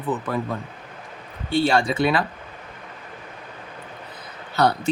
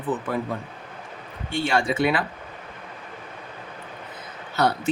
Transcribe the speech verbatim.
Four point one, ये याद रख लेना। हाँ,